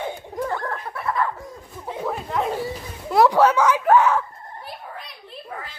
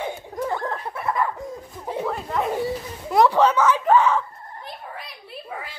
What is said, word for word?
We'll play Minecraft! Leave her in! Leave her in!